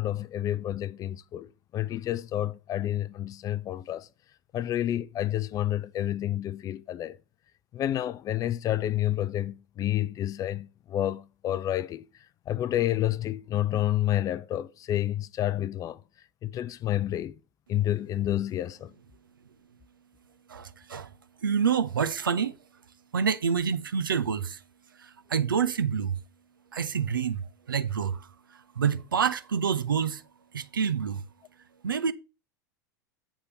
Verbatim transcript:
of every project in school. My teachers thought I didn't understand contrast, but really I just wanted everything to feel alive. Even now, when I start a new project, be it design, work, or writing, I put a yellow stick note on my laptop saying start with warmth. It tricks my brain into enthusiasm. You know what's funny? When I imagine future goals, I don't see blue. I see green, like growth. But the path to those goals is still blue. Maybe